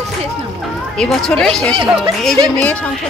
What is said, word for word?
শেষ নবমী, এবছরের শেষ নবমী। এই যে মেয়ে সংখ্যা